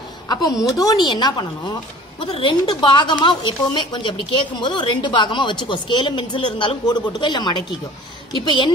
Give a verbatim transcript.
அப்போ முதல் நீ என்ன பண்ணணும், முதல் ரெண்டு பாகமா எப்பவுமே கொஞ்சம் இப்படி கேட்கும் போது ஒரு ரெண்டு பாகமா வச்சுக்கோ. ஸ்கேலும் பென்சில் இருந்தாலும் கோடு போட்டுக்கோ, இல்ல மடக்கிக்கோ. இப்ப என்ன